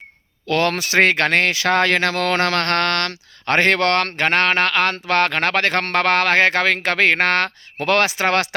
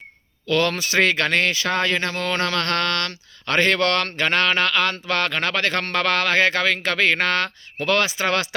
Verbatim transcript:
ఓం శ్రీ గణేశాయ నమో నమః. హరి ఓం. గణానాం త్వా గణపతిం భవామహే కవిం కవీనా ఉపవస్త్రవస్త